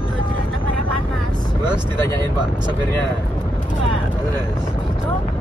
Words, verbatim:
Tuh, ternyata karena panas. Terus ditanyain Pak sopirnya. Iya. Terus? Itu